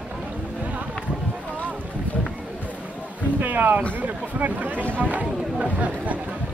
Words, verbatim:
근데야, 너네 고소가 좀 되지 마.